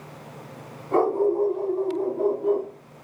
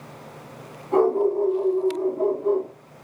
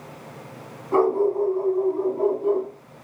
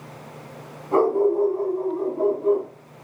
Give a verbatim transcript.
(no speech)